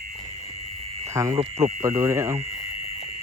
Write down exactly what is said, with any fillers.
ทางลุบๆไปดูเลยเอา